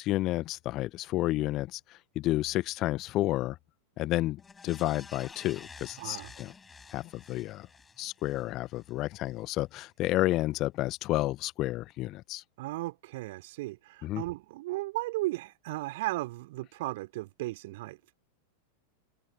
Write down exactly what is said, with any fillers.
units, the height is four units. You do six times four, and then divide by two, because it's, you know, half of the uh, square, half of a rectangle. So the area ends up as twelve square units. Okay, I see. hmm Um, why do we uh, have the product of base and height?